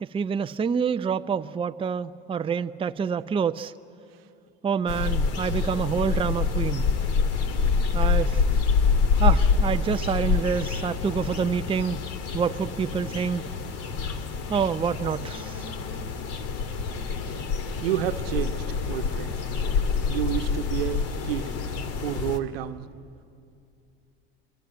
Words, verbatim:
If even a single drop of water or rain touches our clothes, oh man, I become a whole drama queen. I, ah, I just ironed this. I have to go for the meeting. What would people think? Oh, what not? You have changed, old friend. You used to be a kid who rolled down